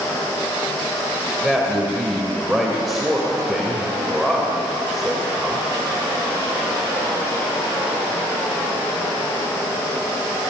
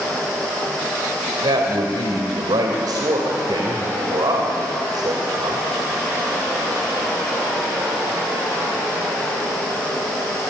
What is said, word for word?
That would be the right sort of thing for us, said Tom.